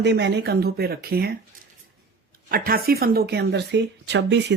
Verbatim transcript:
फंदे मैंने कंधों पे रखे हैं। अट्ठासी फंदों के अंदर से छब्बीस